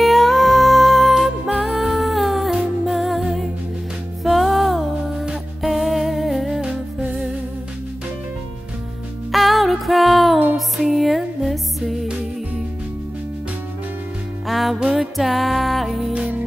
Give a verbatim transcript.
You're mine, mine forever. Out across the endless sea, I would die in